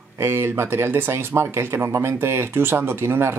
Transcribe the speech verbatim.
El material de ScienceMark, que es el que normalmente estoy usando, tiene una